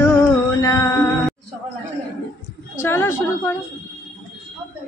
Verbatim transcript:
না। চলো শুরু করো।